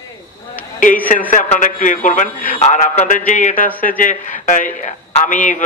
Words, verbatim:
এই সেন্সে আপনারা একটু ইয়ে করবেন। আর আপনাদের যে এটা আছে যে আমি